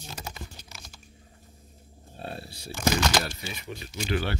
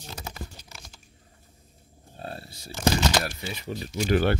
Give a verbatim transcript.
Uh, just see, we gotta finish. We'll do, we'll do it like